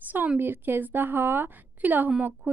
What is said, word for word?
Son bir kez daha külahıma koyuyorum.